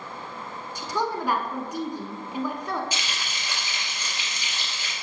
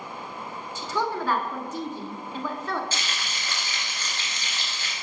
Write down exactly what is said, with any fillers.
She told them about Poor Dinky and what Philip...